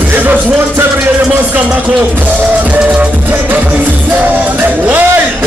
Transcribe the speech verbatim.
If it's one seventy, you must come back home. Why?